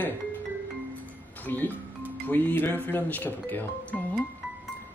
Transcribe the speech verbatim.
V, V를 훈련시켜 볼게요. 네.